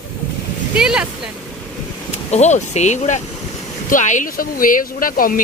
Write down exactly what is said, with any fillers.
still आसलानी ओहो सेई गुडा तू आइलु सब वेव्स गुडा कमी